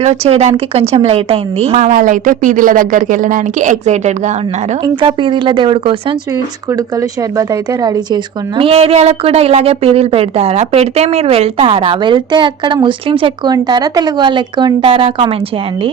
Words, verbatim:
Upload చేయడానికి కొంచెం late అయింది. మా వాళ్ళైతే పీరీల దగ్గరికి వెళ్ళడానికి ఎక్సైటెడ్ గా ఉన్నారు. ఇంకా పీరీల దేవుడి కోసం స్వీట్స్, కుడుకలు, షర్బత్ అయితే రెడీ చేసుకున్నాం. మీ ఏరియాలో కూడా ఇలాగే పీరీలు పెడతారా? పెడితే మీరు వెళ్తారా? వెళ్తే అక్కడ ముస్లిమ్స్ ఎక్కువ ఉంటారా, తెలుగు వాళ్ళు ఎక్కువ ఉంటారా? కామెంట్ చేయండి.